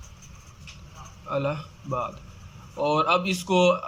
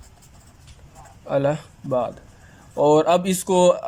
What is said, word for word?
इलाहाबाद। और अब इसको